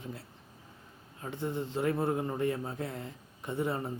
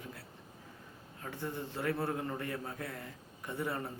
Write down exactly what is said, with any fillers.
அடுத்தது துரைமுருகனுடைய மகன் கதிரானந்த்.